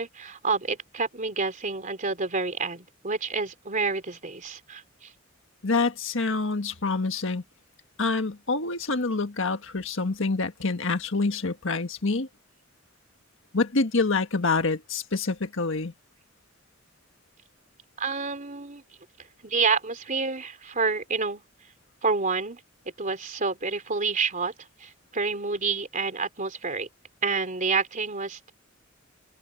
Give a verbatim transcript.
um, it kept me guessing until the very end, which is rare these days. That sounds promising. I'm always on the lookout for something that can actually surprise me. What did you like about it specifically? Um, the atmosphere, for you know, for one, it was so beautifully shot, very moody and atmospheric, and the acting was